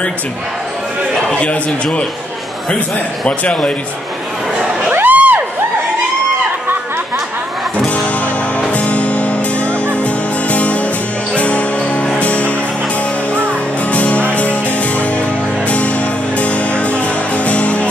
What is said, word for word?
Harrington. You guys enjoy. Who's that? Watch out, ladies.